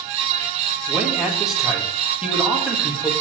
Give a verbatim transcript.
When at this type, he would often compose